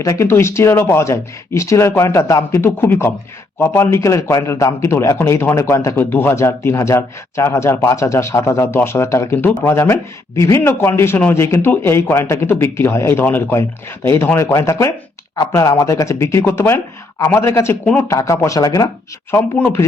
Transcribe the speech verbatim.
এটা কিন্তু স্টিলেরও পাওয়া যায়। স্টিলের কয়েনটার দাম কিন্তু খুবই কম। কপার নিকেলের কয়েনটার দাম কিন্তু হলো এখন এই ধরনের কয়েন থাকবে দু হাজার, তিন হাজার, চার হাজার, পাঁচ হাজার, সাত হাজার, দশ হাজার টাকা কিন্তু আপনারা জানবেন বিভিন্ন কন্ডিশন অনুযায়ী কিন্তু এই কয়েনটা কিন্তু বিক্রি হয়, এই ধরনের কয়েন। তো এই ধরনের কয়েন থাকলে আপনারা আমাদের কাছে বিক্রি করতে পারেন। আমাদের কাছে কোনো টাকা পয়সা লাগে না, সম্পূর্ণ ফ্রি।